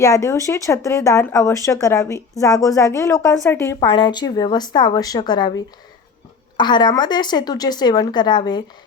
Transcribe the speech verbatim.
या दिवशी छत्रीदान अवश्य करावी. जागोजागी लोकांसाठी पाण्याची व्यवस्था अवश्य करावी. आहारामध्ये सेतूचे सेवन करावे.